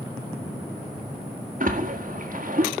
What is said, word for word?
(no speech)